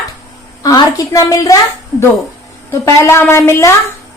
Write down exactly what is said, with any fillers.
Are कितना मिल रहा है? दो। तो पहला हमारा मिल रहा